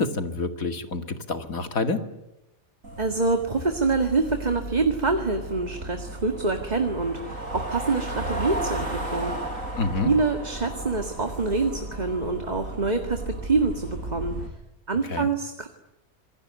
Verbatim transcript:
Das denn wirklich und gibt es da auch Nachteile? Also professionelle Hilfe kann auf jeden Fall helfen, Stress früh zu erkennen und auch passende Strategien zu entwickeln. Mhm. Viele schätzen es, offen reden zu können und auch neue Perspektiven zu bekommen. Okay. Anfangs